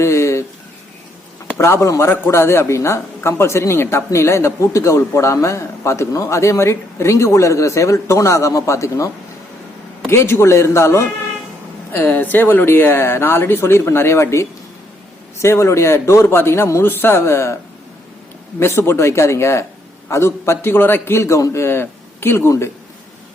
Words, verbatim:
Problem வரக்கூடாது அப்படின்னா compulsory நீங்கள் டப்னியில் இந்த பூட்டு கவுல் போடாமல் பார்த்துக்கணும். அதே மாதிரி ரிங்குக்குள்ளே இருக்கிற சேவல் டோன் ஆகாமல் பார்த்துக்கணும். கேஜுக்குள்ளே இருந்தாலும் சேவலுடைய, நான் ஆல்ரெடி சொல்லியிருப்பேன் நிறைய வாட்டி, சேவலுடைய டோர் பார்த்தீங்கன்னா முழுசாக மெஸ்ஸு போட்டு வைக்காதீங்க. அது பர்டிகுலராக கீழ் கவுண்டு கீழ் கூண்டு